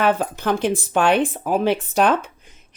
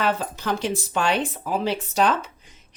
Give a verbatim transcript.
have pumpkin spice all mixed up.